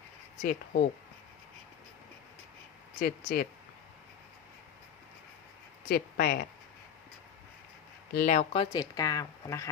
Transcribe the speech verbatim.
เจ็ดหกเจ็ดเจ็ดเจ็ดแปดแล้วก็เจ็ดเก้านะคะ